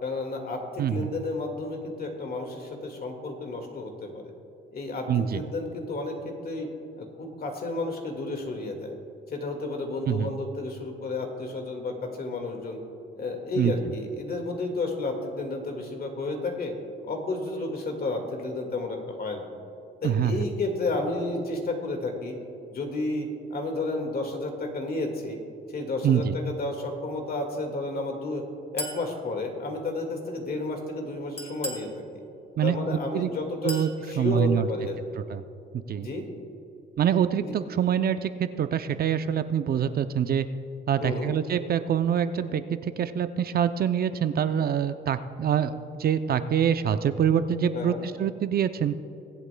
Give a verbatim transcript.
কেননা আর্থিক হুম, হুম। লেনদেনের মাধ্যমে কিন্তু একটা মানুষের সাথে সম্পর্ক নষ্ট হতে পারে। এই উম আর্থিক জি। লেনদেন কিন্তু অনেক ক্ষেত্রেই আ খুব কাছের মানুষকে দূরে সরিয়ে দেয়। সেটা হতে পারে হুম, হুম। বন্ধু-বান্ধব থেকে শুরু করে আত্মীয়স্বজন বা কাছের মানুষজন। অ্যা এই উম জি। আরকি। এদের মধ্যেই তো আসলে আর্থিক লেনদেনটা বেশিরভাগ হয়ে থাকে। অপরিচিত লোকের সাথে তো আর আর্থিক লেনদেন তেমন একটা হয় না। তো হ্যাঁ, এই হ্যাঁ। ক্ষেত্রে আমি চেষ্টা করে থাকি, যদি আমি ধরেন ৳দশ হাজার নিয়েছি, সেই উম ৳দশ হাজার জি। দেওয়ার সক্ষমতা আছে ধরেন আমার দু এক মাস পরে, আমি তাদের কাছ থেকে দেড় মাস থেকে দুই মাসের সময় নিয়ে থাকি। তার মানে মানে আমি অতিরিক্ত যতটা সি সিওর সময় হতে নেওয়ার পারি যে আরকি। ক্ষেত্রটা। জি। জি? মানে জি। অতিরিক্ত সময় নেওয়ার যে ক্ষেত্রটা সেটাই আসলে আপনি বোঝাতে চাচ্ছেন যে, আ হু, দেখা হু। গেল যে ব্যা কোনো একজন ব্যক্তি থেকে আসলে আপনি সাহায্য নিয়েছেন তার আ তাক আ যে তাকে সাহায্যের পরিবর্তে যে হ্যাঁ, হ্যাঁ। প্রতিশ্রুতি দিয়েছেন